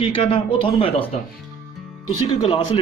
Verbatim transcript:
ਕੀ ਕਰਨਾ ਉਹ ਤੁਹਾਨੂੰ ਮੈਂ ਦੱਸਦਾ। ਤੁਸੀਂ ਕੋਈ ਗਲਾਸ